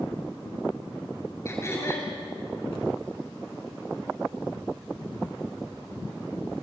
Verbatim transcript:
(no speech)